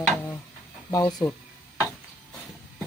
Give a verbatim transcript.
เบาสุด